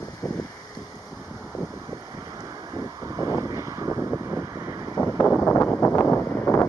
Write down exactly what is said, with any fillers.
(no speech)